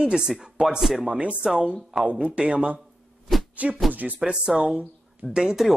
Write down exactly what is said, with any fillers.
Índice pode ser uma menção a algum tema, tipos de expressão, dentre outros.